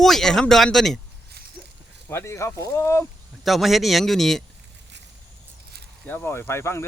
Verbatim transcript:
อุ้ยไอ้ห้ำดอนตัวนี้สวัสดีครับผมเจ้ามาเฮ็ดอีหยังอยู่นี่เดี๋ยวบ่อยไฟฟังเด้อ